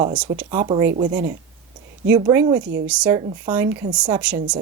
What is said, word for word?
laws which operate within it. You bring with you certain fine conceptions of